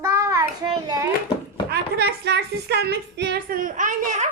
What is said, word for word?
daha var şöyle. Arkadaşlar süslenmek istiyorsanız aynaya